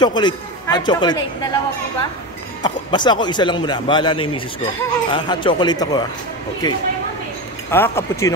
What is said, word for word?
Chocolate. Hot, hot chocolate. chocolate. Dalawa po ba? Ako, basta ako isa lang muna. Bahala na yung misis ko. Ah, hot chocolate ako ah. Okay. Ah, cappuccino.